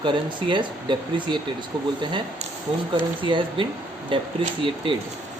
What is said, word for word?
Currency has depreciated, इसको बोलते हैं home currency has been depreciated.